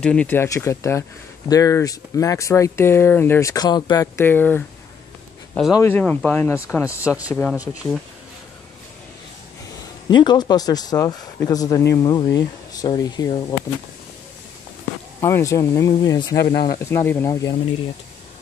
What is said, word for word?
Do need to actually cut that. There's Max right there, and there's Cog back there. As always, even buying this kind of sucks, to be honest with you. New Ghostbusters stuff because of the new movie. It's already here. Welcome. I'm gonna say the new movie is having out. It's not even out yet. I'm an idiot.